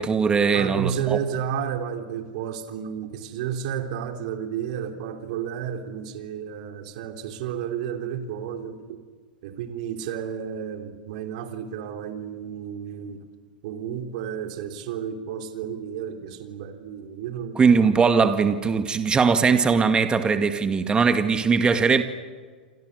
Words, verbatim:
Pure, non lo Anche so. viaggiare, vai in dei posti che ci sono sempre tanti da vedere, parti con l'aereo, quindi c'è eh, sai, c'è solo da vedere delle cose. E quindi c'è, vai in Africa, vai in- ovunque, c'è solo dei posti da vedere che sono belli. Io non... Quindi un po' all'avventura, diciamo senza una meta predefinita. Non è che dici mi piacerebbe